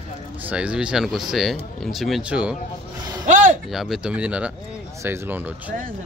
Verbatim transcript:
Size విషయానికి వస్తే ఇంచుమించు యాభై తొమ్మిదిన్నర సైజులో ఉండవచ్చు.